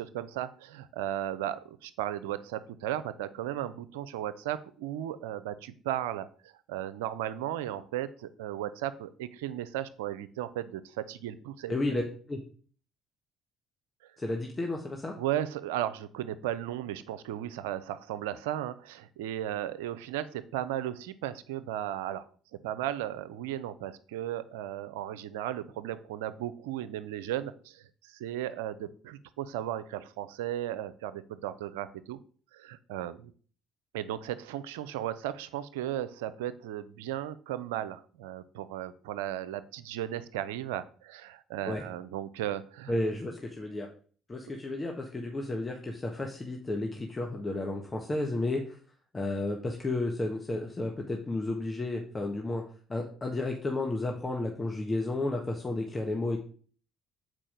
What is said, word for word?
choses comme ça. Heu, bah, je parlais de WhatsApp tout à l'heure, bah, tu as quand même un bouton sur WhatsApp où, heu, bah, tu parles, heu, normalement et en fait, heu, WhatsApp écrit le message pour éviter en fait de te fatiguer le pouce à Et oui, la écrire. dictée. C'est la dictée, non, c'est pas ça? Ouais, ce alors je connais pas le nom, mais je pense que oui, ça ça ressemble à ça, hein et heu et au final, c'est pas mal aussi parce que, bah, alors c'est pas mal, heu, oui et non parce que, heu, en règle générale, le problème qu'on a beaucoup et même les jeunes, c'est, heu, de plus trop savoir écrire le français, heu, faire des fautes d'orthographe et tout. Hem et donc cette fonction sur WhatsApp, je pense que ça peut être bien comme mal, heu, pour, heu, pour la la petite jeunesse qui arrive. Heu, Ouais. donc heu Ouais, je vois ce que tu veux dire. Je vois ce que tu veux dire parce que du coup, ça veut dire que ça facilite l'écriture de la langue française, mais heu, parce que ça n ça ça va peut-être nous obliger, enfin du moins in indirectement nous apprendre la conjugaison, la façon d'écrire les mots et